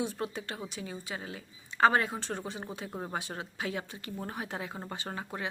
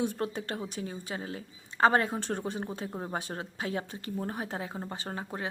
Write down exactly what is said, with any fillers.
News প্রত্যেকটা হচ্ছে news চ্যানেলে। আবার এখন শুরু করছেন কোথায় করবে বাসরাত। ভাই আপনার কি মনে হয় তারা এখনো বাসর না করে